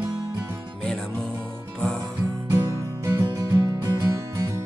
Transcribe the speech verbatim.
mais l'amour pas.